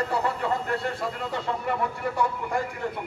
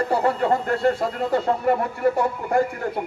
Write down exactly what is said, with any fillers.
তখন যখন দেশের স্বাধীনতা সংগ্রাম হচ্ছিল তখন কোথায় ছিলে?